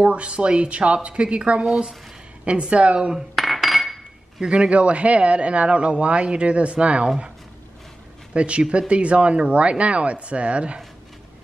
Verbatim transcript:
coarsely chopped cookie crumbles. And so you're gonna go ahead, and I don't know why you do this now, but you put these on right now, it said.